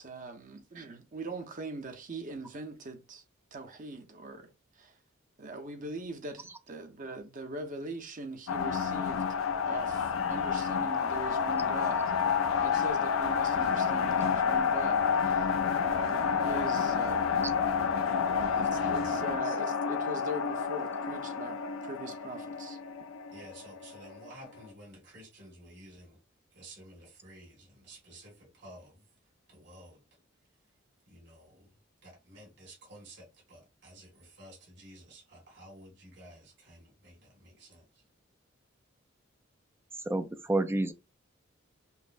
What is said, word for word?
um, we don't claim that he invented Tawheed, or uh, we believe that the, the, the revelation he received of understanding that there is one God, it says that we must understand that there is one God, is, uh, it's, it's, uh, it's, it was there before, preached by previous prophets. Yeah, so, so then what happens when the Christians were using a similar phrase in a specific part of the world, you know, that meant this concept, but as it refers to Jesus, how would you guys kind of make that make sense? So before Jesus,